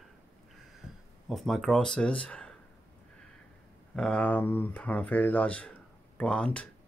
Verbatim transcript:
of my crosses um, on a very large plant.